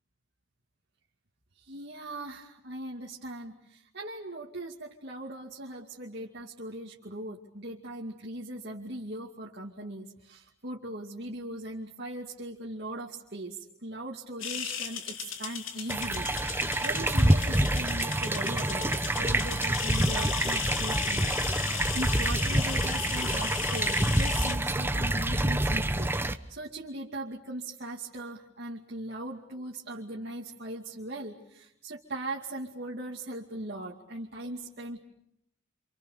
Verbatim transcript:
Yeah, I understand. And I noticed that cloud also helps with data storage growth. Data increases every year for companies. Photos, videos, and files take a lot of space. Cloud storage can expand easily. There is no physical need to worry about it. Storage is easy and keep space enough. Important data stays secure. This makes information simple. Searching data becomes faster, and cloud tools organize files well. So, tags and folders help a lot, and time spent